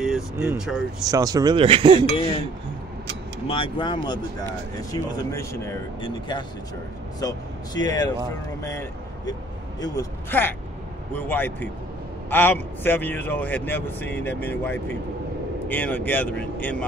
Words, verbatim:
is mm. in church. Sounds familiar. And then my grandmother died, and she was oh. a missionary in the Catholic Church. So she had a wow. funeral, man. It, it was packed with white people. I'm seven years old, had never seen that many white people in a gathering in my